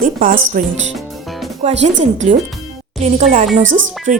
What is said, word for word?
the past range. Questions include clinical diagnosis, treatment.